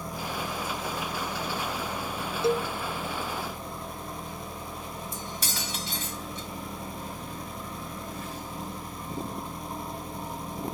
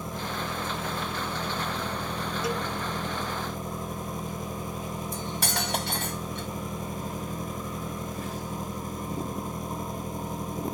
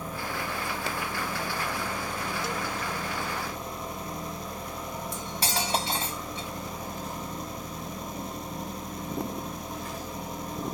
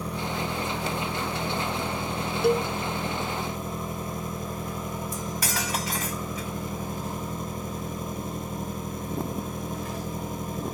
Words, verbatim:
(no speech)